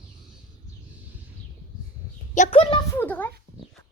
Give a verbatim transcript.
Il n'y a que de la foudre. Hein.